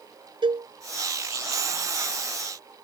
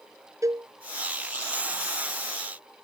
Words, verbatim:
(no speech)